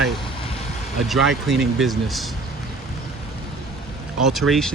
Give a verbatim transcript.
A dry cleaning business. Alteration.